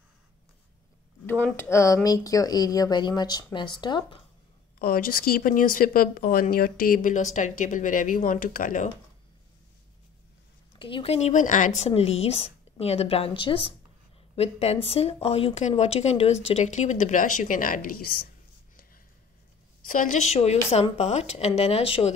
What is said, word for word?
Don't uh, make your area very much messed up, or just keep a newspaper on your table or study table, wherever you want to color. Okay, you can even add some leaves near the branches with pencil, or you can what you can do is directly with the brush you can add leaves. So I'll just show you some part and then I'll show